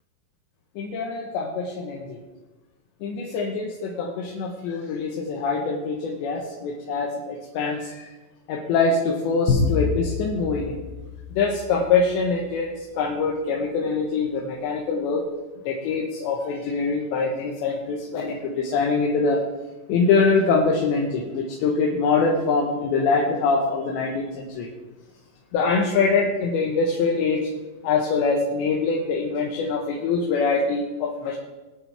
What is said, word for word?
Internal combustion engine. In these engines, the combustion of fuel releases a high temperature gas which has expands applies to force to a piston moving it. Thus, combustion engines convert chemical energy into mechanical work. Decades of engineering by many scientists went into designing into the internal combustion engine, which took its modern form in the latter half of the nineteenth century. The unshredded in the industrial age, as well as enabling the invention of a huge variety of machines